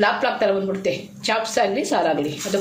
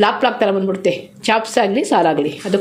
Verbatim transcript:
lop ಲಾಗ್ತಾರೆ ಬಂದ್ಬಿಡುತ್ತೆ chops ಆಗಲಿ ಸಾರಾಗಲಿ ಅದು